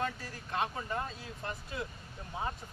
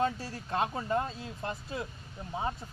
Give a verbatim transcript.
అలాంటిది కాకుండా ఈ ఫస్ట్ మార్చ్